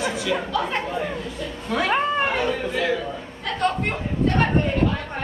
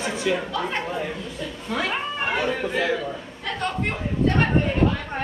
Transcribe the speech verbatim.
Attends, ça va.